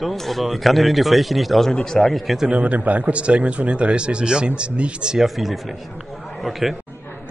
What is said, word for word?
Oder ich kann Ihnen die Fläche nicht auswendig sagen, ich könnte nur mal den Plan kurz zeigen, wenn es von Interesse ist. Es ja. sind nicht sehr viele Flächen. Okay.